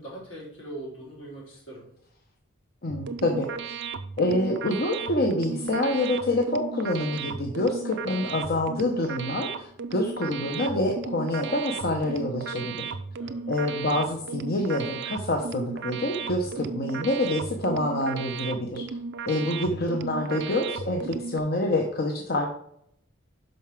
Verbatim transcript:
daha tehlikeli olduğunu duymak isterim. Hımm, tabii. Eee, uzun süre bilgisayar ya da telefon kullanımı gibi göz kırpmanın azaldığı durumlar göz kuruluğuna ve korneada hasarlara yol açabilir. Eee, bazı sinir ya da kas hastalıkları göz kırpmayı neredeyse tamamen durdurabilir. Eee, bu gibi durumlarda göz enfeksiyonları ve kalıcı